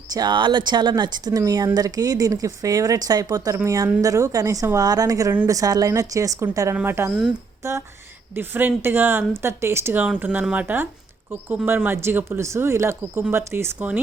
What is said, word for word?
చాలా చాలా నచ్చుతుంది మీ అందరికీ. దీనికి ఫేవరెట్స్ అయిపోతారు మీ అందరూ. కనీసం వారానికి రెండు సార్లు అయినా చేసుకుంటారనమాట. అంత డిఫరెంట్గా అంత టేస్ట్గా ఉంటుందన్నమాట కుకుంబర్ మజ్జిగ పులుసు. ఇలా కుకుంబర్ తీసుకొని